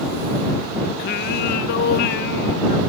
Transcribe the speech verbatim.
(no speech)